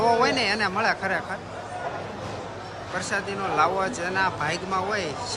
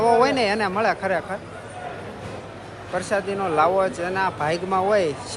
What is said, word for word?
હોય ને એને મળે ખરેખર. પ્રસાદીનો લાવો જેના ભાગમાં હોય